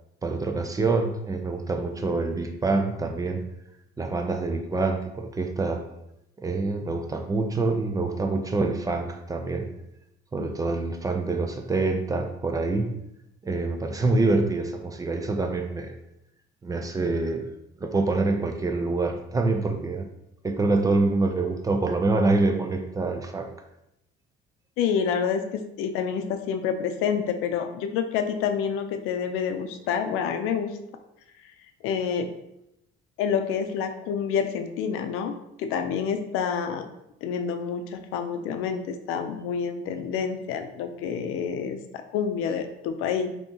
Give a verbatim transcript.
para otra ocasión. Eh, me gusta mucho el Big Band también, las bandas de Big Band, tipo orquesta, eh, me gustan mucho, y me gusta mucho el funk también, sobre todo el funk de los setenta, por ahí. Eh, me parece muy divertida esa música, y eso también me, me hace, lo puedo poner en cualquier lugar, también porque creo que a todo el mundo le gusta, o por lo menos a nadie le molesta el funk. Sí, la verdad es que sí, también está siempre presente, pero yo creo que a ti también lo que te debe de gustar, bueno, a mí me gusta, eh, en lo que es la cumbia argentina, ¿no? Que también está teniendo mucha fama últimamente, está muy en tendencia lo que es la cumbia de tu país.